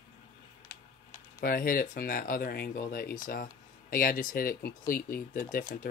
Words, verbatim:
But I hit it from that other angle that you saw. Like, I just hit it completely the different direction.